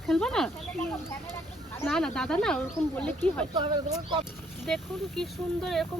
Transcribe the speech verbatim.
খেলবো না না না দাদা না ওরকম বললে কি হয়। দেখুন কি সুন্দর এরকম